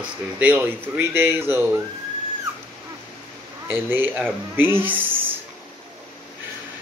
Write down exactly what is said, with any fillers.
They only three days old, and they are beasts.